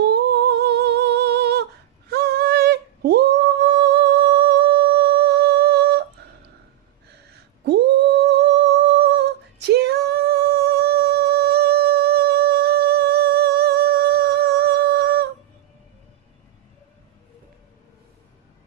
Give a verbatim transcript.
国国家。